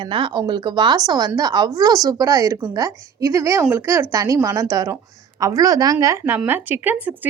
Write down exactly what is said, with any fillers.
ஏன்னா உங்களுக்கு வாசம் வந்து அவ்வளோ சூப்பராக இருக்குங்க. இதுவே உங்களுக்கு ஒரு தனி மனம் தரும். அவ்வளோதாங்க நம்ம சிக்கன் சிக்ஸ்டி